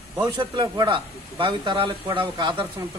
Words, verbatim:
భవిష్యత్తులో కూడా భావితరాలకు కూడా ఒక ఆదర్శవంతం